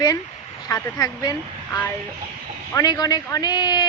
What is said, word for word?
সাথে থাকবেন আর অনেক অনেক অনেক